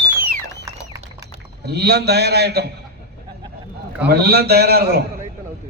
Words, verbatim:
எல்லாம் தயாராயிட்டோம், எல்லாம் தயாரா இருக்கிறோம்.